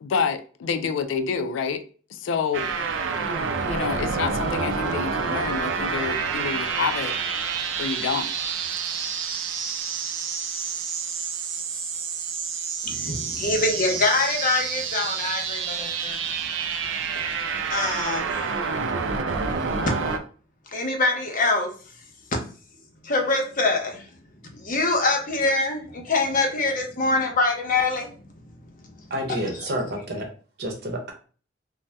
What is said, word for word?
but they do what they do, right? So, you know, it's not something I think that you can learn. Like either either you have it or you don't. Either you got it or you don't. I agree with you. Um, anybody else? Teresa, you up here? You came up here this morning bright and early? I did. Sorry about that. Just about.